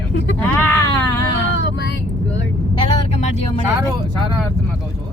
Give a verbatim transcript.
હા oh my God પહેલા વાર કમાર જેવો મળે સારો સારા અર્થમાં કહું છું